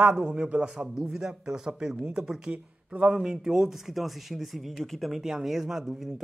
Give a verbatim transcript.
Obrigado, Romeu, pela sua dúvida, pela sua pergunta, porque provavelmente outros que estão assistindo esse vídeo aqui também têm a mesma dúvida. Então,